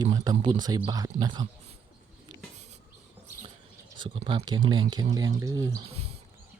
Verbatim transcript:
มาทำบุญใส่บาตรนะครับสุขภาพแข็งแรงแข็งแรงเด้อ